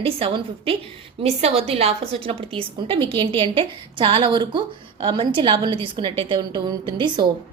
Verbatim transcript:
అండి seven fifty miss అవ్వద్దు. ఇలా ఆఫర్స్ వచ్చినప్పుడు తీసుకుంటే మీకు ఏంటి అంటే చాలా వరకు మంచి లాభంలో తీసుకున్నట్టయితే ఉంటూ ఉంటుంది. సో